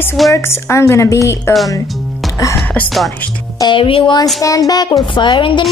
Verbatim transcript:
this works, I'm gonna be um astonished. Everyone stand back, we're firing the